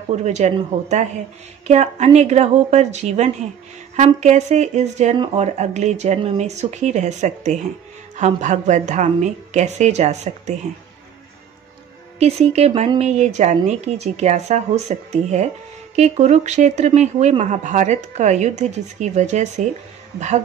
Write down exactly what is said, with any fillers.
पूर्व जन्म होता है? क्या अन्य ग्रहों पर जीवन है? हम कैसे इस जन्म और अगले जन्म में सुखी रह सकते हैं? हम भगवत धाम में कैसे जा सकते हैं? किसी के मन में ये जानने की जिज्ञासा हो सकती है कि कुरुक्षेत्र में हुए महाभारत का युद्ध, जिसकी वजह से भग